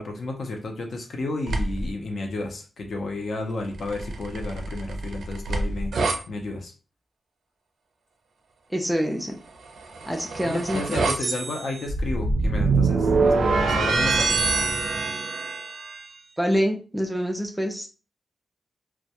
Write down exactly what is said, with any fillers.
próximo concierto yo te escribo y, y- y me ayudas, que yo voy a Dua Lipa a ver si puedo llegar a primera fila, entonces tú ahí me, me ayudas. Eso dice. Así Y ya, quedamos ya sea, entonces entonces. algo ahí te escribo, Jimena, entonces nos, nos hablamos más tarde. Vale, nos vemos después.